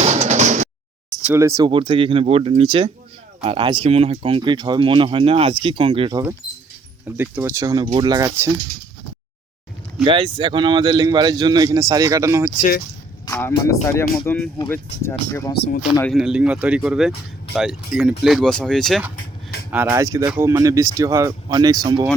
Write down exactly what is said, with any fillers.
চলে এসছে উপর থেকে এখানে বোর্ড নিচে। আর আজকে মনে হয় কংক্রিট হবে, মনে হয় না আজকেই কংক্রিট হবে। দেখতে পাচ্ছ এখানে বোর্ড লাগাচ্ছে গাইস। এখন আমাদের লিঙ্কবারের জন্য এখানে সারি কাটানো হচ্ছে, আর মানে সারিয়ার মতন হবে চার থেকে পাঁচশো মতন, আর এখানে লিঙ্কবার তৈরি করবে, তাই এখানে প্লেট বসা হয়েছে। আর আজকে দেখো মানে বৃষ্টি হওয়ার অনেক সম্ভাবনা।